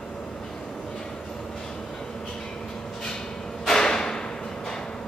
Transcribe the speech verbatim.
(no speech)